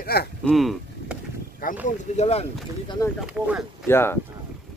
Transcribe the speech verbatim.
Nah. Hmm. Kampung satu jalan, kiri kanan kampung kan. Ya. Nah,